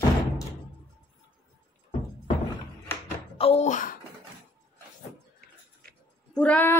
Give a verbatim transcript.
ओ पूरा